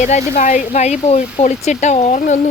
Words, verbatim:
അതായത് വഴി വഴി പൊളിച്ചിട്ട ഓർമ്മയൊന്നും